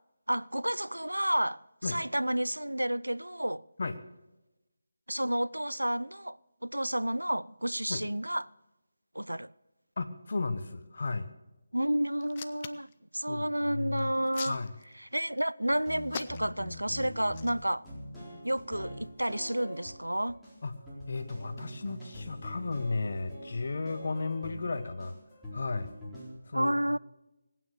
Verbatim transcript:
あ、ご家族ははい。埼玉に住んでるけど、はい。そのお父さんの、お父様のご出はい。身が小樽。あ、そうなんです。はい。うーん、そうですそうなんね。だ。はい。え、な、何年ぶりとかあったんですか？それか、なんか、よく行ったりするんですか？あ、えーと、私の父は多分ね、じゅうごねんぶりぐらいかな。はい。その、あ